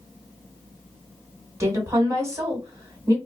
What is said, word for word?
Dead upon my soul.